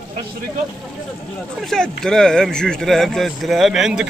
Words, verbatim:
الشركه خمسة دراهم جوج دراهم ثلاث دراهم عندك